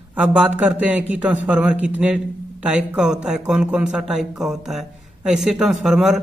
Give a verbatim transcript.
अब बात करते हैं कि ट्रांसफार्मर कितने टाइप का होता है, कौन कौन सा टाइप का होता है। ऐसे ट्रांसफार्मर